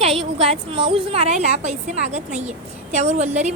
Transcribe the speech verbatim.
आई उगाच मौज मारायला पैसे मागत नाहीये. त्यावर वल्लरी